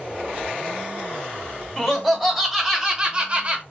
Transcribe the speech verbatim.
(no speech)